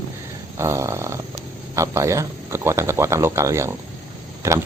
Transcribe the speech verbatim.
uh, apa ya kekuatan-kekuatan lokal yang dalam